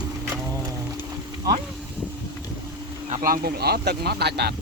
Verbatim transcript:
Ồ. Ôi. À, plong cũng ở tận nó đại bạc.